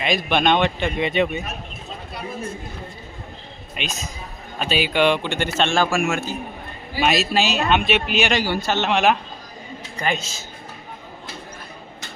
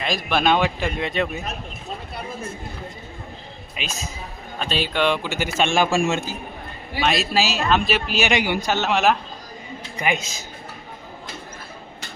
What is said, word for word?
Guys बनावट गजब आहे गाइस। आता एक कुठेतरी चालला पण वरती, माहीत नाही, आमचे प्लेयर घेऊन चालला मला गाइस।